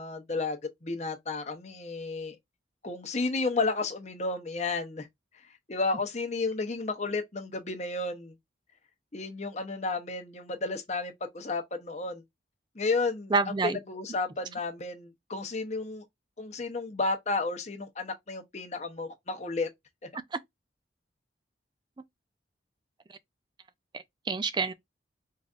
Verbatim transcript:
Dalaga't binata kami, eh, kung sino yung malakas uminom, 'yan. 'Di ba, kung sino yung naging makulit nung gabi na yun. Yun yung ano namin, yung madalas naming pag-usapan noon. Ngayon, Love ang life. pinag-uusapan namin kung sino yung kung sinong bata or sinong anak na yung pinakama makulit. Change ka